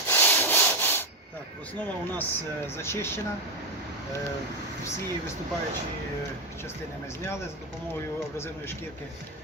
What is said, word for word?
Так, основа у нас зачищена. Всі виступаючі частини ми зняли за допомогою абразивної шкірки.